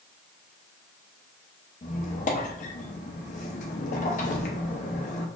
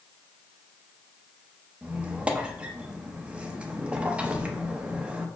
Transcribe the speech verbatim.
(no speech)